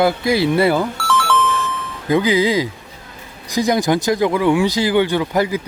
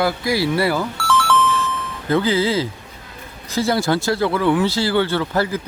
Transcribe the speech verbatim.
꽤 있네요. 여기 시장 전체적으로 음식을 주로 팔기